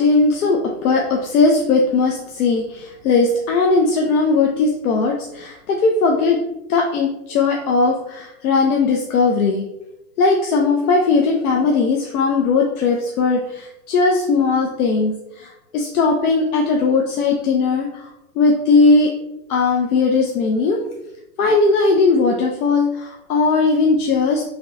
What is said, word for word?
been so ob- obsessed with must see lists and Instagram worthy spots that we forget the joy of random discovery. Like some of my favorite memories from road trips were just small things. Stopping at a roadside dinner with the um, weirdest menu, finding a hidden waterfall, or even just